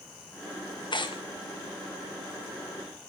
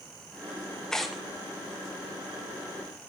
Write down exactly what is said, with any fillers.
(no speech)